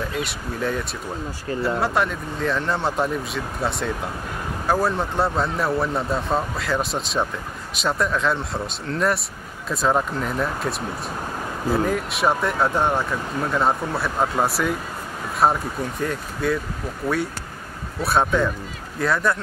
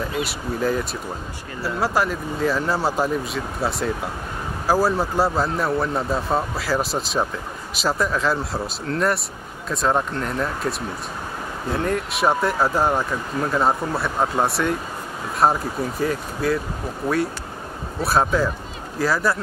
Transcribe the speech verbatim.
ايش ولاية تطوان. المطالب اللي عندنا مطالب جد بسيطة. أول مطلب عندنا هو النظافة وحراسة الشاطئ. الشاطئ غير محروس، الناس كتغرق من هنا كتموت. يعني الشاطئ هذا راه كما كنعرفوا المحيط الأطلسي البحر كيكون فيه كبير وقوي وخطير، لهذا